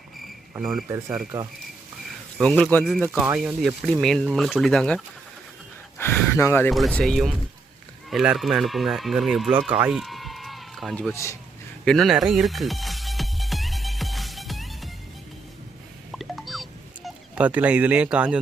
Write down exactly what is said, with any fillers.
அண்ணோடு பெருசாக இருக்கா. உங்களுக்கு வந்து இந்த காய் வந்து எப்படி மெயின்டைன் பண்ண சொல்லிதாங்க நாங்கள் அதே போல் செய்யும் எல்லாருக்குமே அனுப்புங்க. இங்கேருந்து எவ்வளோ காய் காஞ்சி போச்சு, இன்னும் நிறைய இருக்குது. பார்த்தீங்களா இதுலேயே காஞ்சி